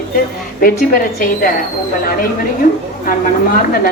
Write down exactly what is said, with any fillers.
வெற்றி பெற செய்த உங்கள் அனைவரையும் நான் மனமார்ந்த